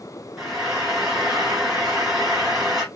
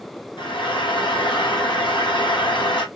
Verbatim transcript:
(no speech)